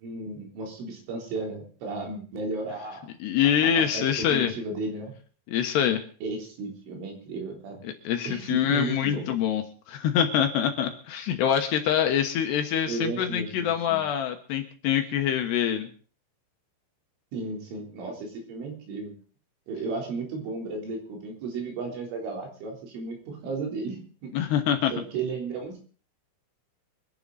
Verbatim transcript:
um, uma substância para melhorar isso, a isso aí. Dele, né? Isso aí. Esse filme é incrível, cara. Esse, esse filme é muito bom. Eu acho que tá. Esse, esse sempre tem que dar uma. Tem, tem que rever ele. Sim, sim. Nossa, esse filme é incrível. Eu, eu acho muito bom o Bradley Cooper. Inclusive, Guardiões da Galáxia, eu assisti muito por causa dele. Porque ele ainda é um